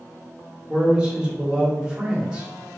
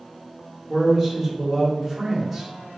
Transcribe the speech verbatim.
Where was his beloved France?